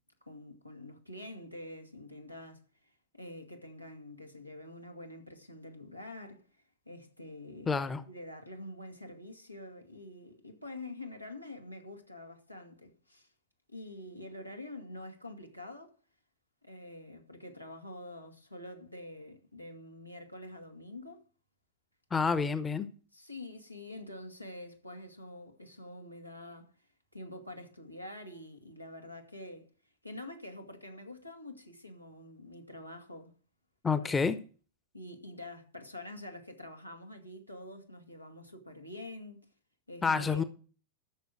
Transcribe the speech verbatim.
con, con los clientes, intentas eh, que tengan, que se lleven una buena impresión del lugar, este, Claro. de darles un buen servicio y, y pues en general me, me gusta bastante. Y, y el horario no es complicado eh, porque trabajo solo de, de miércoles a domingo. Ah, bien, bien. Sí, sí, entonces pues eso, eso me da tiempo para estudiar y, y la verdad que, que no me quejo porque me gusta muchísimo mi trabajo Ok. eh, y, y las personas a las que trabajamos allí, todos nos llevamos súper bien. Ah, eso es, mu- Este,